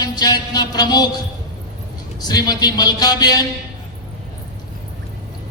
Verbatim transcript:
પંચાયતના પ્રમુખ શ્રીમતી મલકાબેન,